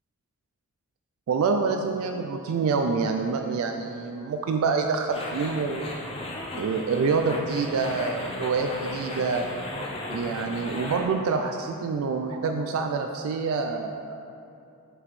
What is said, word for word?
والله هو لازم يعمل روتين يومي، يعني ما يعني ممكن بقى يدخّل في يومه آآ رياضة جديدة، هوايات جديدة، يعني وبرضه أنت لو حسّيت إنه محتاج مساعدة نفسية